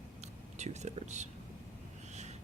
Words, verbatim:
two thirds.